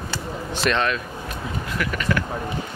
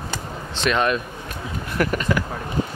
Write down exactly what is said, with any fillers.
Say hi.